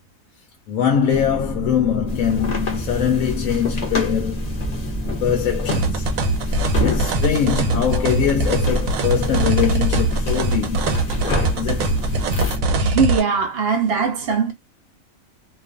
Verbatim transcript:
One lay of rumor can suddenly change per- perceptions. It's strange how careers affect personal relationships so deeply, isn't it? Yeah, and that's something